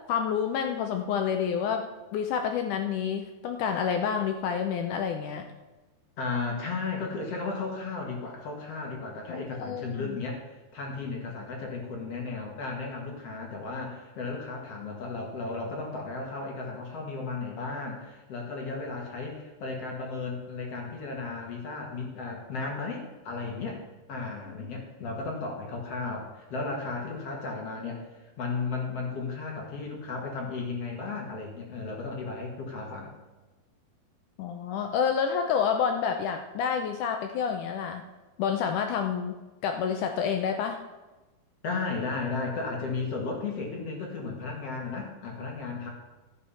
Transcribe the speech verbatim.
ความรู้แม่นพอสมควรเลยดีว่าวีซ่าประเทศนั้นนี้ต้องการอะไรบ้าง requirement อะไรอย่างเงี้ยอ่าใช่ก็คือใช้คำว่าคร่าวๆดีกว่าคร่าวๆดีกว่าแต่ถ้าเอกสารเชิงลึกเนี้ยทางทีมเอกสารก็จะเป็นคนแนะแนวอ่าแนะนำลูกค้าแต่ว่าเวลาลูกค้าถามเราก็เราเราเราก็ต้องตอบได้ว่าเข้าเอกสารเข้ามีประมาณไหนบ้างแล้วก็ระยะเวลาใช้บริการประเมินในการพิจารณาวีซ่ามีอ่านานไหมอะไรอย่างเงี้ยอ่าอย่างเงี้ยเราก็ต้องตอบไปคร่าวๆแล้วราคาที่ลูกค้าจ่ายมาเนี่ยมันมันมันคุ้มค่ากับที่ลูกค้าไปทำเองยังไงบ้างอะไรอย่างเงี้ยเออเราก็ต้องอธิบายให้ลูกค้าฟัง อ๋อเออแล้วถ้าเกิดว่าบอลแบบอยากได้วีซ่าไปเที่ยวอย่างเงี้ยล่ะบอลสามารถทำกับบริษัทตัวเองได้ปะได้ได้ได้ก็อาจจะมีส่วนลดพิเศษนิดนึงก็คือเหมือนพนักงานนะอ่ะพนักงานทำ